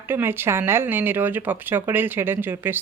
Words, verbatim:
To my channel. నేను ఈరోజు పప్పు చకోడీలు చేయడం చూపిస్తాను.